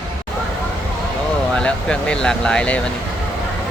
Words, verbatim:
โอ้มาแล้วเครื่องเล่นหลากหลายเลยวันนี้